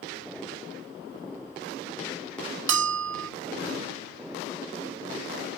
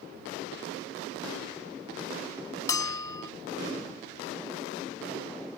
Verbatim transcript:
(no speech)